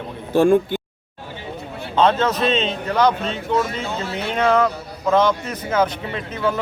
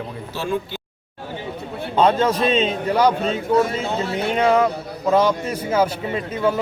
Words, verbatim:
ਤੁਹਾਨੂੰ ਕੀ ਅੱਜ ਅਸੀਂ ਜ਼ਿਲ੍ਹਾ ਫਰੀਦਕੋਟ ਦੀ ਜ਼ਮੀਨ ਪ੍ਰਾਪਤੀ ਸੰਘਰਸ਼ ਕਮੇਟੀ ਵੱਲੋਂ